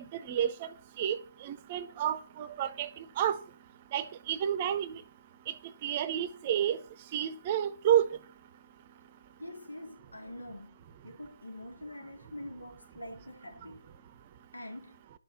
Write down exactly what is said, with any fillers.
the relationship instead of uh, protecting us. Like even when it clearly says she's the truth. Yes, yes, I know. Because emotional management works like a habit. And